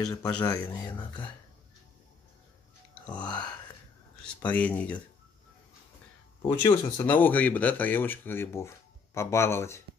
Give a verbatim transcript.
же пожаренные, ну-ка. Испарение идет. Получилось вот с одного гриба, да, тарелочку грибов. Побаловать.